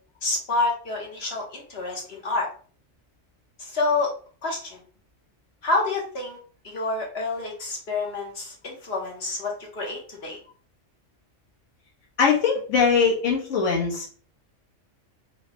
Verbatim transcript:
sparked your initial interest in art. So, question: how do you think your early experiments influence what you create today? I think they influence